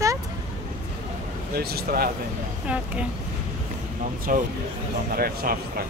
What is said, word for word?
dat? Deze straat in, ja. Oké. Okay. En dan zo, en dan rechtsaf straks.